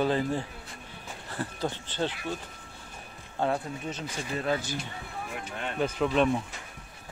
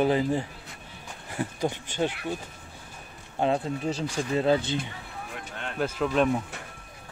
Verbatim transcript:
Kolejny tor przeszkód, a na tym dużym sobie radzi bez problemu.